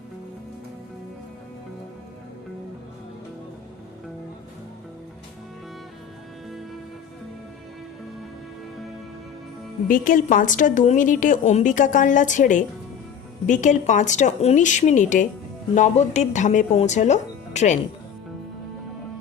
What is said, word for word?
বিকেল পাঁচটা দু মিনিটে অম্বিকা কানলা ছেড়ে বিকেল পাঁচটা উনিশ মিনিটে নবদ্বীপ ধামে পৌঁছালো ট্রেন।